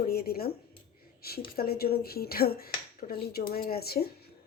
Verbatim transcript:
ছড়িয়ে দিলাম। শীতকালের জন্য ঘিটা টোটালি জমে গেছে।